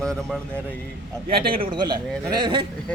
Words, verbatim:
വരുമ്പോൾ നേരെ ഈ ഏറ്റവും കൊടുക്കും അല്ലേ?